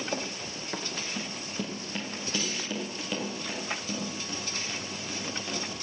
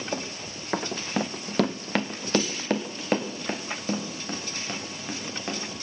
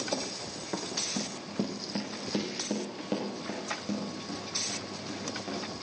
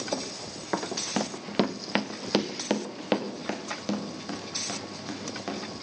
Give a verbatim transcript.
(no speech)